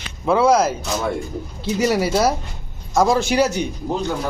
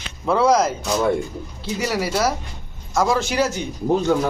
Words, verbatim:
বড় ভাই, হ্যাঁ ভাই, কি দিলেন এটা? আবারও সিরাজি? বুঝলাম না।